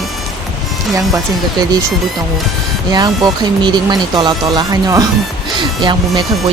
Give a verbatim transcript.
yang basin ke kedi subu tongo yang bo khai miring mani tola tola haino yang bu mekha